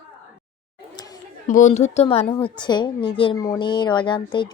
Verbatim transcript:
বন্ধুত্ব মানে হচ্ছে নিজের মনের অজান্তে